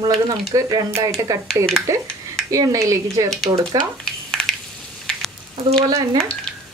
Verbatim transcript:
മുളക് നമുക്ക് രണ്ടായിട്ട് കട്ട് ചെയ്തിട്ട് ഈ എണ്ണയിലേക്ക് ചേർത്ത് കൊടുക്കാം. അതുപോലെ തന്നെ